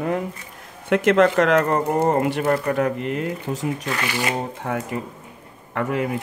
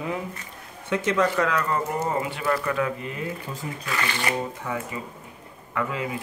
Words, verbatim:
새끼발가락하고 엄지발가락이 도슴 쪽으로 다 이렇게 아로엠이